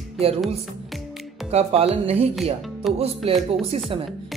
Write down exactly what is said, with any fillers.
या रूल्स का पालन नहीं किया तो उस प्लेयर को उसी समय